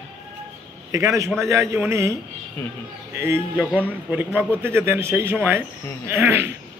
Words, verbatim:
এখানে শোনা যায় যে উনি এই যখন পরিক্রমা করতে যেতেন সেই সময়